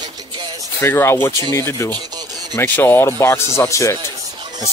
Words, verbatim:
figure out what you need to do. Make sure all the boxes are checked.